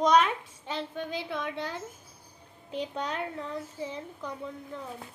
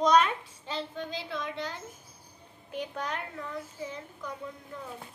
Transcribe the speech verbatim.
Words, alphabet order, paper, nouns and common nouns.